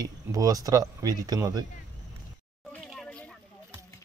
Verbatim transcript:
ഭൂവസ്ത്ര വിരിക്കുന്നത്.